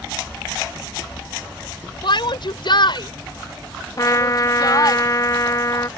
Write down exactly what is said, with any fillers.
Why won't you die? Why won't you die?